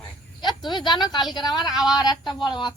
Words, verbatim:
তুমি জানো কালকে আমার আবার একটা বড় মাছ